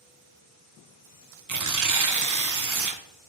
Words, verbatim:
(no speech)